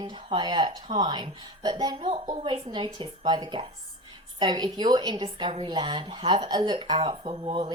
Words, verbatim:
higher time, but they're not always noticed by the guests. So if you're in Discoveryland, have a look out for WALL-E